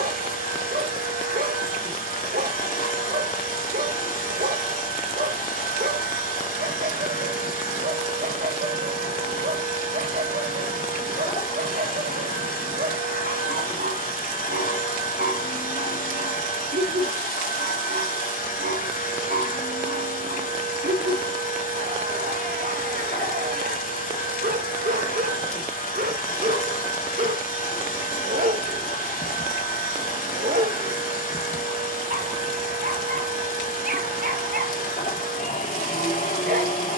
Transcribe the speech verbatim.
(no speech)